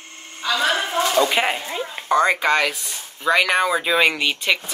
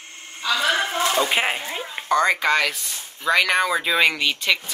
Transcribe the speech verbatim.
I'm on the phone. Okay. All right, guys. Right now we're doing the tick.